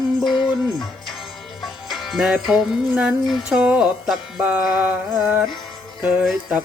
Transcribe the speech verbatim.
บุญแม่ผมนั้นชอบตักบาตรเคยตัก